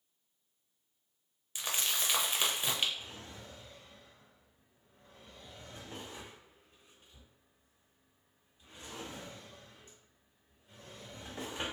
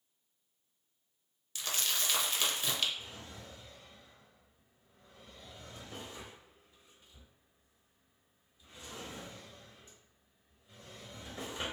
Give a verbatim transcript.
(no speech)